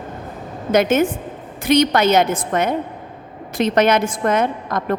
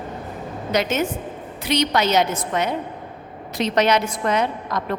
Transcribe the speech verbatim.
that is three pi r square. three pi r square आप लोग